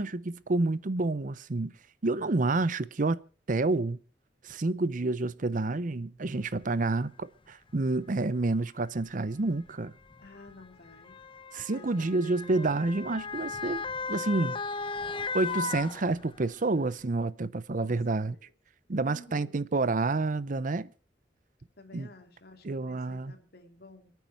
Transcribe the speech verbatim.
acho que ficou muito bom, assim. E eu não acho que hotel, cinco dias de hospedagem, a gente vai pagar hum, é, menos de quatrocentos reais nunca. Ah, não vai. Cinco dias de hospedagem, eu acho que vai ser, assim, oitocentos reais por pessoa, assim, o hotel, para falar a verdade. Ainda mais que tá em temporada, né? Também acho. Acho que o Eu, preço aí ah, tá bem bom.